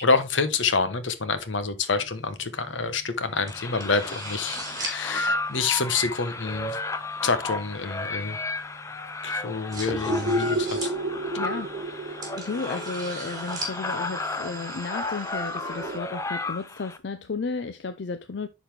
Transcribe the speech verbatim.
Oder auch 'n Film zu schauen, ne, dass man einfach mal so zwei Stunden am Tück äh, Stück an einem Thema bleibt und nicht nicht fünf Sekunden Taktung in in Videos hat. Ja. Du, also, äh, wenn ich darüber auch jetzt, äh, nachdenke, dass du das Wort auch grad benutzt hast, ne, Tunnel. Ich glaube, dieser Tunnel